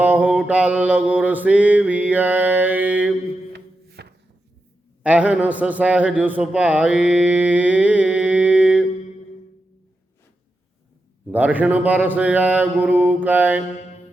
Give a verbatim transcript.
ਹੋ ਟਲ ਗੁਰ ਸੇਵੀਐ ਅਹਨਸ ਸਹਿਜ ਸੁਭਾਏ ਦਰਸ਼ਨ ਬਰਸਿਐ ਗੁਰੂ ਕੈ